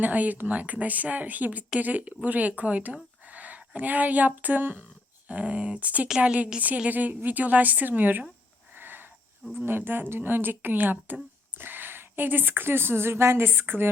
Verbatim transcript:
ayırdım arkadaşlar. Hibritleri buraya koydum. Hani her yaptığım e, çiçeklerle ilgili şeyleri videolaştırmıyorum. Bunları da dün önceki gün yaptım. Evde sıkılıyorsunuzdur. Ben de sıkılıyorum.